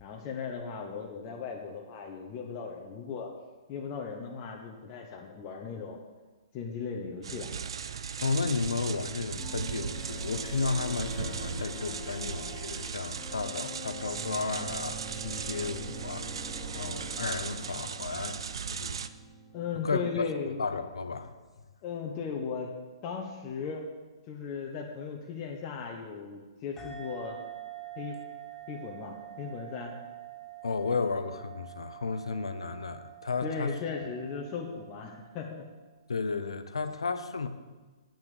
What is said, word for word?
然后现在的话，我我在外国的话也约不到人，如果约不到人的话，就不太想玩那种竞技类的游戏了。哦，那你有没有玩那种赛车游戏？我平常还蛮喜欢玩赛车的单机游戏，像大宝、大飘抓啊、G T A 五啊，然后爱尔兰法嗯，环，对对，大表哥吧？嗯，对，我当时就是在朋友推荐下有接触过黑黑魂嘛，黑魂三，哦，我也玩过黑魂三，黑魂三蛮难的。它它对，是，确实就受苦嘛。对对对，它它是吗？